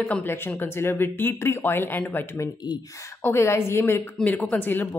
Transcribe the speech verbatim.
complexion concealer with tea tree oil and vitamin E. Okay guys, ये मेरे मेरे को कंसीलर